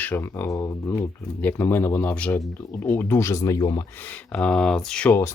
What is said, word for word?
Ну, як на мене, вона вже дуже знайома. Що